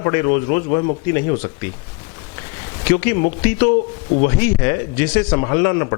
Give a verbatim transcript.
पड़े रोज रोज वह मुक्ति नहीं हो सकती, क्योंकि मुक्ति तो वही है जिसे संभालना न पड़े।